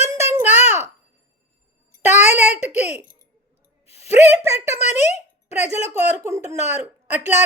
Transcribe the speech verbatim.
అందంగా టాయిలెట్కి ఫ్రీ పెట్టమని ప్రజలు కోరుకుంటున్నారు. అట్లా